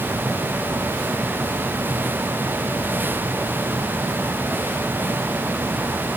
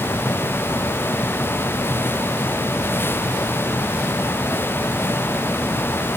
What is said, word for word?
(no speech)